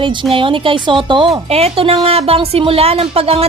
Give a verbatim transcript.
Ngayon ni Kay Soto. Eto na nga bang simula ng pag-angat